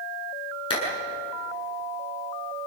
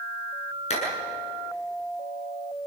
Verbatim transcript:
(no speech)